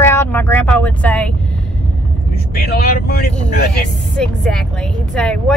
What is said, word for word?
proud. My grandpa would say, you spent a lot of money for nothing. Yes, exactly. He'd say, what